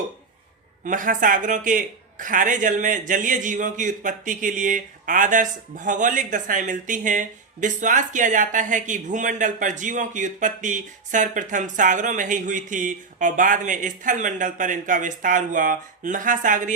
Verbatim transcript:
महासागरों के खारे जल में जलीय जीवों की उत्पत्ति के लिए आदर्श भौगोलिक दशाएं मिलती हैं। विश्वास किया जाता है कि भूमंडल पर जीवों की उत्पत्ति सर्वप्रथम सागरों में ही हुई थी और बाद में स्थल मंडल पर इनका विस्तार हुआ। महासागरीय